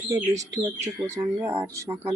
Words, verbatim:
বৃষ্টি হচ্ছে প্রচণ্ড আর সকাল